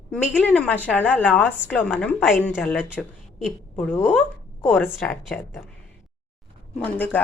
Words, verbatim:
మిగిలిన మసాలా లాస్ట్లో మనం పైన చల్లొచ్చు. ఇప్పుడు కూర స్టార్ట్ చేద్దాం. ముందుగా